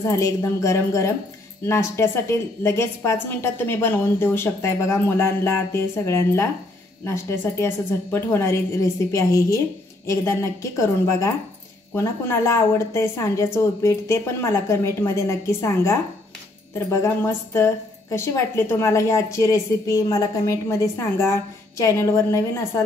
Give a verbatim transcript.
झाले एकदम गरम गरम नाश्त्यासाठी लगेच पाच मिनिटात तुम्ही बनवून देऊ शकताय बघा मुलांना ते सगळ्यांना नाश्त्यासाठी असं झटपट होणारी रेसिपी आहे ही एकदा नक्की करून बघा कोणाकोणाला आवडतंय सांज्याचं उपीट ते पण मला कमेंट मध्ये नक्की सांगा तर बघा मस्त कशी वाटली तुम्हाला ही आजची रेसिपी मला कमेंट मध्ये सांगा चॅनल वर नवीन असाल